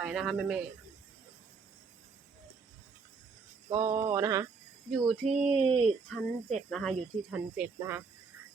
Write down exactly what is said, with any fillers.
ไปนะคะแม่แม่ก็นะคะอยู่ที่ชั้นเจ็ดนะคะอยู่ที่ชั้นเจ็ดนะคะ